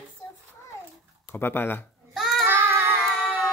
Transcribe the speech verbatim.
it's so fun. ขอบ๊ายบายละ